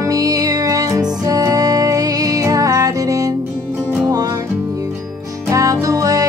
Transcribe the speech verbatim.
Mirror and say I didn't warn you about the way